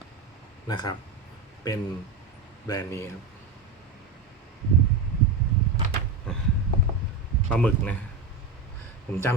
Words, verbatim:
นะครับเป็นแบรนด์นี้ครับปลาหมึกนะผมจำ